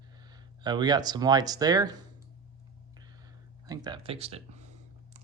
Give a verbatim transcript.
Uh, we got some lights there. I think that fixed it.